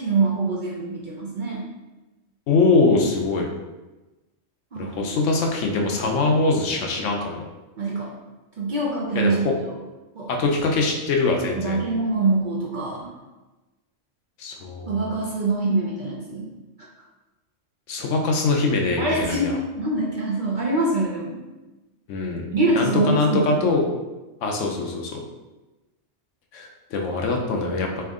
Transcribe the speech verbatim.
のはほぼ全部見てますね。おお、すごい。俺、はい。細田作品でもサマーウォーズしか知らんかも。マジか。時をかけいや、でも、ほ、る少女。あ、時かけ知ってるわ、全然。化け物の子とか、そバカスの姫みたいなやつ。う。そばかすの姫ね、あれ、見てないな。違う。なんだっけ、あ、そう、ありますよね、でも。うん。リュウジなんとそばかなんとかすみたいな。と、あ、そうそうそうそう。でもあれだったんだよね。やっぱ